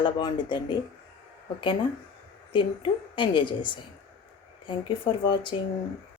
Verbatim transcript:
చాలా బాగుండిద్దండి. ఓకేనా, తింటూ ఎంజాయ్ చేసేయండి. Thank you for watching.